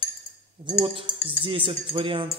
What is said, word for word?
Вот здесь этот вариант.